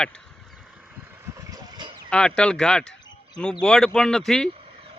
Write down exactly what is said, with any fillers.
આ અટલ ઘાટનું બોર્ડ પણ નથી